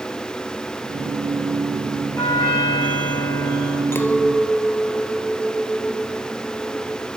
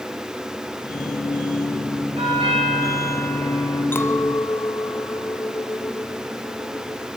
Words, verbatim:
(no speech)